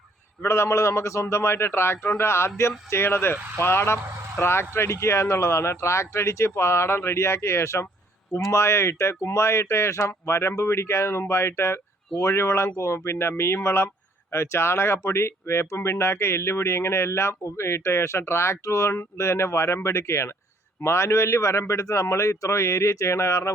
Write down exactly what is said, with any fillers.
ഇവിടെ നമ്മൾ നമുക്ക് സ്വന്തമായിട്ട് ട്രാക്ടർ കൊണ്ട് ആദ്യം ചെയ്യണത് പാടം ട്രാക്ടർ അടിക്കുക എന്നുള്ളതാണ്. ട്രാക്ടർ അടിച്ച് പാടം റെഡിയാക്കിയ ശേഷം കുമ്മായ ഇട്ട് കുമ്മായ ഇട്ട ശേഷം വരമ്പ് പിടിക്കാൻ മുമ്പായിട്ട് കോഴിവളം, പിന്നെ മീൻവളം, ചാണകപ്പൊടി, വേപ്പും പിണ്ണാക്ക്, എല്ലുപൊടി ഇങ്ങനെയെല്ലാം ഇട്ട ശേഷം ട്രാക്ടർ കൊണ്ട് തന്നെ വരമ്പെടുക്കുകയാണ്. മാനുവലി വരമ്പെടുത്ത് നമ്മൾ ഇത്ര ഏരിയ ചെയ്യണ കാരണം